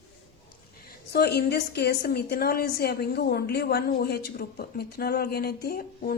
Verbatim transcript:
So in this case, methanol is having only one OH group. Methanol again ಐತಿ